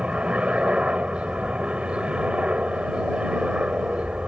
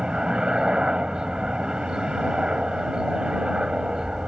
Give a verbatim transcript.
(no speech)